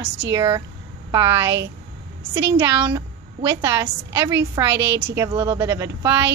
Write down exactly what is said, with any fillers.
last year by sitting down with us every Friday to give a little bit of advice